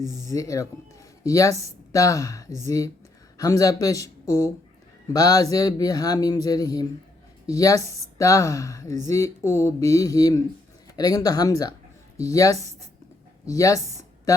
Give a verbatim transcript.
J এরকম। ইয়াস্তাহজি, হামজা পেশ উ, বা জের বি, হা মিম জের হিম, ইয়াস্তাহজি উ বিহিম, এটা কিন্তু হামজা। ইয়াস ইয়াস